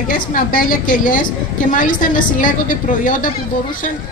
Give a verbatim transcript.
με αμπέλια και ελιές και μάλιστα να συλλέγονται προϊόντα που μπορούσαν